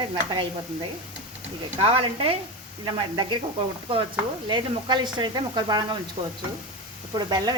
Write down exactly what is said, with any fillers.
మెత్తగా అయిపోతుంది. ఇక కావాలంటే ఇలా దగ్గరికి కొట్టుకోవచ్చు, లేదు ముక్కలు ఇష్టమైతే ముక్కలు పాడంగా ఉంచుకోవచ్చు. ఇప్పుడు బెల్లం